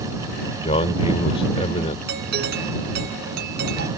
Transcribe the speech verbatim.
daunting was evident.